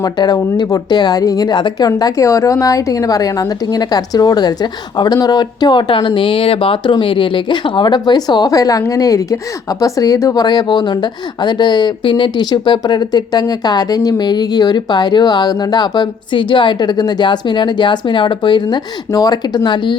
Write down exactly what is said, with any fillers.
മുട്ടയുടെ ഉണ്ണി പൊട്ടിയ കാര്യം ഇങ്ങനെ അതൊക്കെ ഉണ്ടാക്കി ഓരോന്നായിട്ട് ഇങ്ങനെ പറയണം. എന്നിട്ട് ഇങ്ങനെ കരച്ചിലോട് കരച്ചിൽ. അവിടെ നിന്ന് ഒരൊറ്റ ഓട്ടമാണ് നേരെ ബാത്റൂം ഏരിയയിലേക്ക്. അവിടെ പോയി സോഫയിൽ അങ്ങനെ ഇരിക്കും. അപ്പോൾ ശ്രീതു പുറകെ പോകുന്നുണ്ട്. എന്നിട്ട് പിന്നെ ടിഷ്യൂ പേപ്പർ എടുത്തിട്ടങ്ങ് കരഞ്ഞ് മെഴുകി ഒരു പരുവാകുന്നുണ്ട്. അപ്പം സിജു ആയിട്ട് എടുക്കുന്ന ജാസ്മിനാണ്. ജാസ്മിൻ അവിടെ പോയിരുന്ന് നോറക്കിട്ട് നല്ല